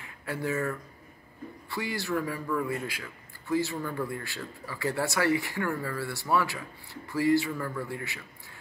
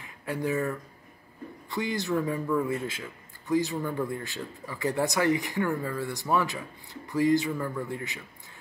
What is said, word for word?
and they're, please remember leadership. Please remember leadership. Okay, that's how you can remember this mantra. Please remember leadership.